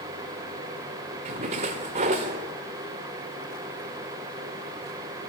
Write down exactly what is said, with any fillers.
(no speech)